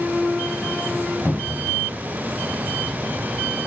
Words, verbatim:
(no speech)